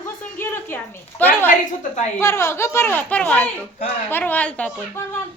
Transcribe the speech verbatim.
बसून गेलो की आम्ही परवा परवा ग परवा परवा आलतो परवा आलतो आपण